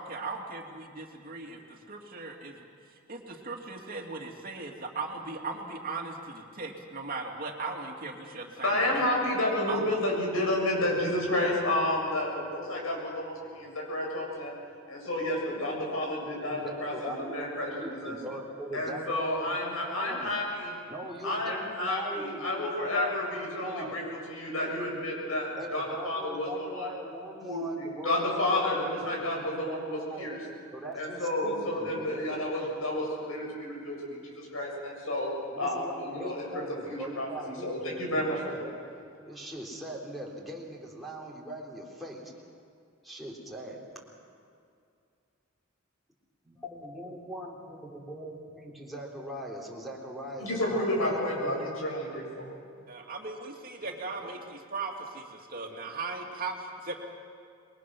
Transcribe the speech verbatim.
Okay, I don't care if we disagree. If the scripture is, if the scripture says what it says, I'm gonna be, I'm gonna be honest to the text, no matter what. I don't even care if we share the same. I am happy that the movement that you did admit that Jesus Christ, um, that the Most High God was the most king in Zechariah twelve ten, and so yes, the God the Father did not the process of man Christ Jesus, and so I'm, I'm happy. I'm happy. I will forever be eternally grateful to you that you admit that God the Father was the one. God the Father, the Most High God, was the one who was pierced, and so, so then the, yeah, that was that was later to be revealed to be Jesus Christ, and so, um, you know, in terms of future prophecy. So, thank you very much. This shit sad, there. The gay niggas lying you right in your face. Shit's sad. To Zechariah, so Zechariah. You can prove my point, but I'm eternally grateful. I mean, we see that God makes these prophecies and stuff. Now, how how.